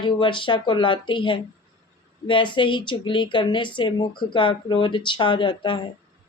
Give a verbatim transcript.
वर्षा को लाती है, वैसे ही चुगली करने से मुख का क्रोध छा जाता है।